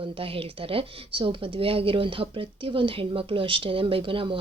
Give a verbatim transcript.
ಅಂತ ಹೇಳ್ತಾರೆ. ಸೊ ಮದುವೆ ಆಗಿರುವಂತಹ ಪ್ರತಿಯೊಂದು ಹೆಣ್ಮಕ್ಳು ಅಷ್ಟೇ ಬೈಬನ